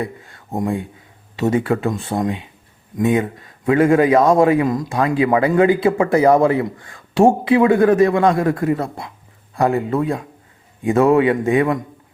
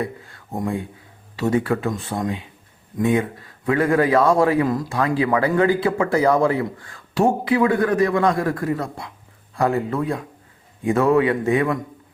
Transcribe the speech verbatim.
உம்மை துதிக்கட்டும் சுவாமி. நீர் விழுகிற யாவரையும் தாங்கி மடங்கடிக்கப்பட்ட யாவரையும் தூக்கி விடுகிற தேவனாக இருக்கிறீரப்பா. ஹல்லேலூயா. இதோ என் தேவன்